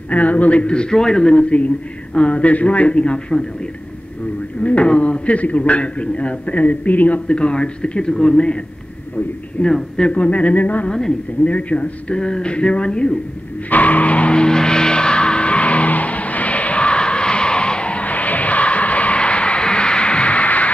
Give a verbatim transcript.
Uh, well, they've destroyed a limousine. Uh, there's rioting out front, Elliot. Oh, my God. Uh, physical rioting, uh, uh, beating up the guards. The kids have gone mad. Oh, you can't. No, they're going mad, and they're not on anything. They're just, uh, they're on you.